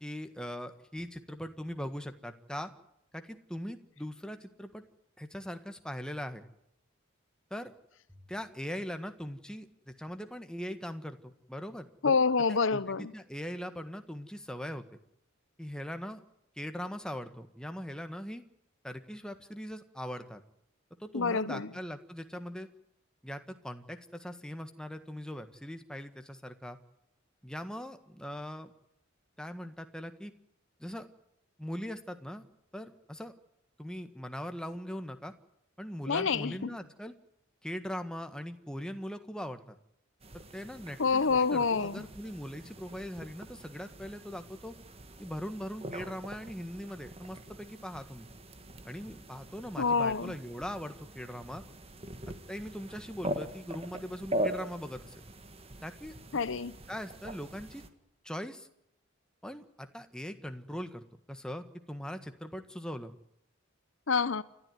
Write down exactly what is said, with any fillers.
की अ, ही चित्रपट तुम्ही बघू शकतात. का? का की तुम्ही दुसरा चित्रपट ह्याच्यासारखाच पाहिलेला आहे. तर त्या एआयला ना तुमची त्याच्यामध्ये पण एआय काम करतो, बरोबर? हो, तर हो. त्या बरोबर. ओ-टी-टीच्या एआयला पण ना तुमची सवय होते, की ह्याला ना के ड्रामाच आवडतो. या मग ह्याला ना ही टर्किश वेब सीरीजच आवडतात. तर तो तुम्हाला बरोबर. दाखवायला लागतो ज्याच्यामध्ये या तर कॉन्टेक्स्ट त्याचा सेम असणार आहे. तुम्ही जो वेब सीरीज पाहिली त्याच्यासारखा. या मग अ, काय म्हणतात त्याला, की जसं मुली असतात ना, तर असं तुम्ही मनावर लावून घेऊ नका. पण नाही, मुलां नाही. मुलींना आजकाल के ड्रामा आणि कोरियन मुलं खूप आवडतात. तर ते ना हो, Netflix हो, काय करतो, अगर हो. कोणी मुलीची प्रोफाइल झाली ना, तर सगळ्यात पहिले तो दाखवतो, की भरून-भरून के ड्रामा आहे आणि हिंदीमध्ये. तर मस्तपैकी पहा तुम्ही. आणि मी पाहतो ना, माझी बायकोला हो. एवढा आवडतो के ड्रामा. आत्ताही मी तुमच्याशी बोलतोय, ती रूममध्ये बसून के ड्रामा बघत असेल. का की अरे! काय असतं लोकांची चॉईस पण आता एआय कंट्रोल करतो. कसं, की तुम्हाला चित्रपट सुचवलं हां, हां.